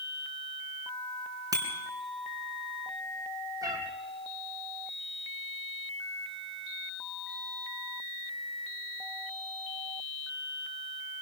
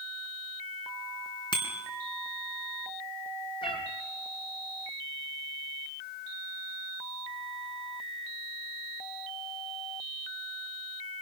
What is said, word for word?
(no speech)